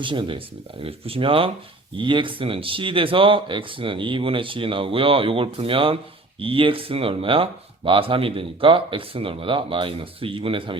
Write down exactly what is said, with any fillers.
푸시면 되겠습니다. 이거 푸시면 이 엑스는 칠이 돼서 x는 이분의 칠이 나오고요. 요걸 풀면 이 엑스는 얼마야? 마 삼이 되니까 x는 얼마다? 마이너스 이분의 삼이